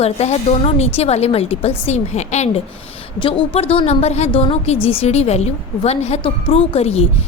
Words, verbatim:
करता है दोनों नीचे वाले मल्टीपल सेम हैं एंड जो ऊपर दो नंबर हैं दोनों की जीसीडी वैल्यू वन है, तो प्रूव करिए